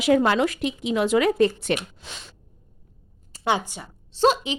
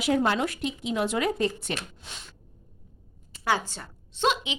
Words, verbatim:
মানুষ ঠিক কি নজরে দেখছেন। আচ্ছা, সো